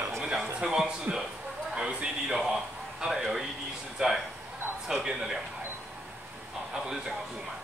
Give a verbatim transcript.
我们讲测光式的 L C D 的话，它的 L E D 是在侧边的两排，啊，它不是整个布满。